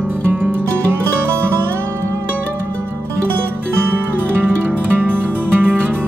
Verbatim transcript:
(no speech)